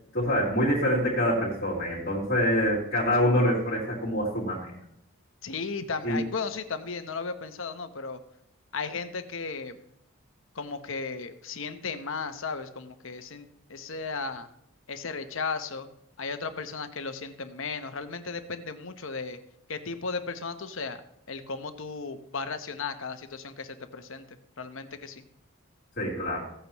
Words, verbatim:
tú sabes, muy diferente cada persona. Y entonces cada uno lo expresa como a su manera. Sí, también, Y bueno, sí, también, no lo había pensado, no, pero hay gente que como que siente más, ¿sabes? Como que ese, ese, ah, ese rechazo, hay otras personas que lo sienten menos, realmente depende mucho de qué tipo de persona tú seas, el cómo tú vas a reaccionar a cada situación que se te presente, realmente que sí. sí, claro.